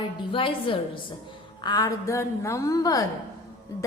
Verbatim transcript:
Divisors are the number